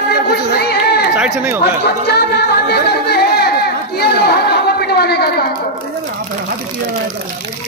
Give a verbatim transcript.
Side से नहीं होगा।